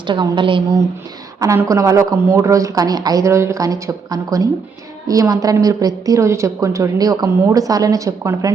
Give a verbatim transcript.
రెస్ట్గా ఉండలేము అని అనుకున్న వాళ్ళు ఒక మూడు రోజులు కానీ ఐదు రోజులు కానీ చెప్ అనుకొని ఈ మంత్రాన్ని మీరు ప్రతిరోజు చెప్పుకొని చూడండి. ఒక మూడు సార్లైనా చెప్పుకోండి ఫ్రెండ్స్.